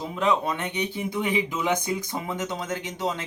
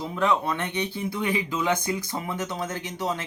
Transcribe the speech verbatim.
তোমরা অনেকেই কিন্তু এই ডোলা সিল্ক সম্বন্ধে তোমাদের কিন্তু অনেক